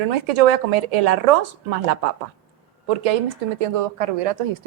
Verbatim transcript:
Pero no es que yo voy a comer el arroz más la papa, porque ahí me estoy metiendo dos carbohidratos y estoy